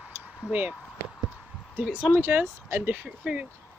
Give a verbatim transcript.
with different sandwiches and different food.